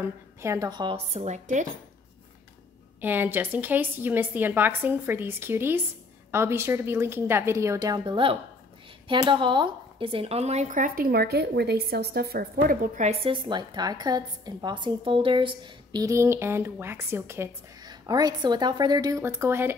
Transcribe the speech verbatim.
Panda Haul selected. And just in case you missed the unboxing for these cuties, I'll be sure to be linking that video down below. Panda Haul is an online crafting market where they sell stuff for affordable prices like die cuts, embossing folders, beading, and wax seal kits. Alright, so without further ado, let's go ahead